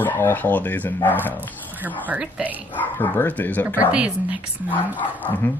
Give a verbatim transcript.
all holidays in my house. Her birthday. Her birthday is upcoming. Her birthday is next month. Mm-hmm.